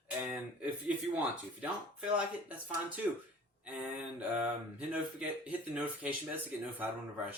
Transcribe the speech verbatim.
And if if you want to, if you don't feel like it, that's fine too. And um, hit notifica- hit the notification bell to get notified whenever I